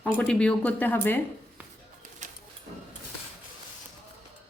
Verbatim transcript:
অঙ্কটি বিয়োগ করতে হবে।